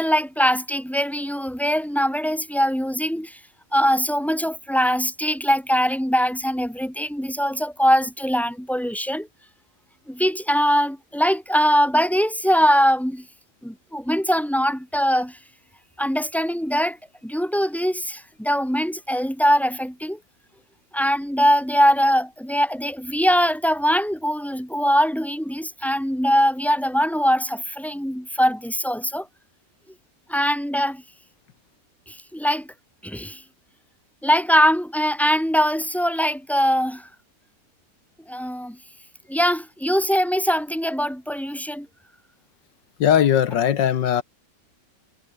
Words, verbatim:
like plastic, where we use, where nowadays we are using uh, so much of plastic, like carrying bags and everything. This also caused land pollution, which uh, like uh, by this um, women are not uh, understanding that due to this the women's health are affecting, and uh, they are uh, we, are, they, we are the one who, who are doing this, and uh, we are the one who are suffering for this also. And uh, like like um uh, and also like uh, uh, yeah, you say me something about pollution. Yeah, you're right. I'm uh,